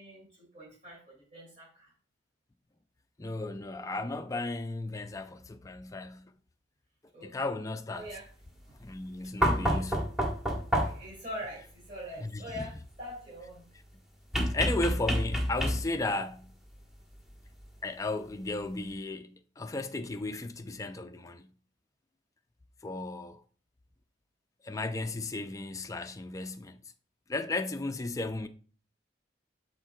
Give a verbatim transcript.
two point five for the Venza car. No, no, I'm not buying Venza for two point five. The car will not Oh start. yeah, Mm, it's not be useful. it's alright. It's alright. Oh yeah, start your own. Anyway, for me, I would say that I, I'll, there will be, I'll first take away fifty percent of the money for emergency savings slash investment. Let, let's even say seven